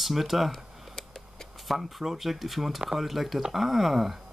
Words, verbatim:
Smitter fun project, if you want to call it like that. Ah,